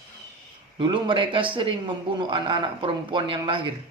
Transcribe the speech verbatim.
Dulu mereka sering membunuh anak-anak perempuan yang lahir